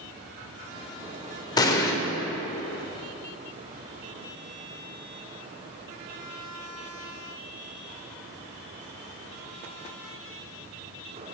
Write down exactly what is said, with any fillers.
(no speech)